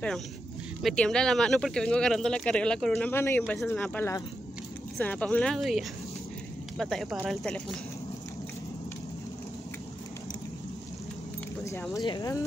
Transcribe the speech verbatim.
pero me tiembla la mano porque vengo agarrando la carriola con una mano y en veces se me da para el lado. Se me da para un lado y ya batalla para agarrar el teléfono. Pues ya vamos llegando.